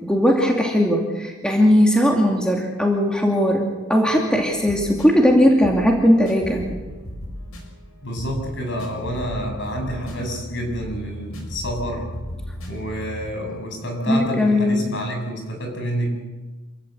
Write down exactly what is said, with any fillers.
جواك حاجة حلوة، يعني سواء منظر أو حوار أو حتى إحساس، وكل ده بيرجع معاك وأنت راجع. بالظبط كده، وانا بقى عندي حماس جدا للسفر و... وأنا واستمتعت بالحديث كمان. معاك واستفدت منك